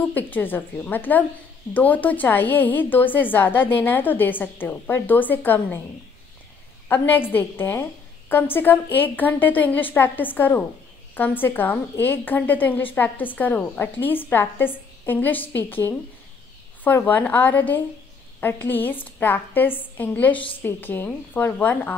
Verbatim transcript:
To pictures of you, मतलब दो तो चाहिए ही, दो से ज़्यादा देना है तो दे सकते हो, पर दो से कम नहीं। अब नेक्स्ट देखते हैं, कम से कम एक घंटे तो इंग्लिश प्रैक्टिस करो, कम से कम एक घंटे तो इंग्लिश प्रैक्टिस करो। At least practice English speaking for one hour a day, at least practice English speaking for one hour